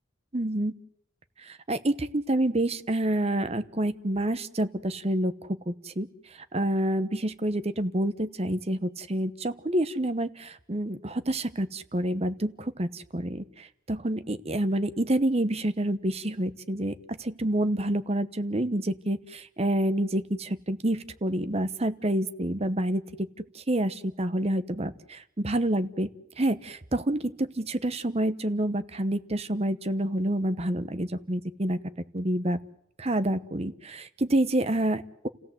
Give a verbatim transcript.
হুম, হুম। আ এটা কিন্তু আমি বেশ আ কয়েক মাস যাবত আসলে লক্ষ্য করছি। আ বিশেষ করে যদি এটা বলতে চাই যে হচ্ছে যখনই আসলে আমার উম হতাশা কাজ করে বা দুঃখ কাজ করে, তখন এ অ্যা মানে ইদানিং এই বিষয়টা আরো বেশি হয়েছে যে আচ্ছা একটু মন ভালো করার জন্যই নিজেকে অ্যা নিজে কিছু একটা গিফট করি বা সারপ্রাইজ দেই বা বাইরে থেকে একটু খেয়ে আসি তাহলে হয়তোবা ভালো লাগবে। হ্যাঁ? তখন কিন্তু কিছুটা সময়ের জন্য বা খানিকটা সময়ের জন্য হলেও আমার ভালো লাগে যখন এই যে কেনাকাটা করি বা খাওয়া-দাওয়া করি। কিন্তু এই যে আ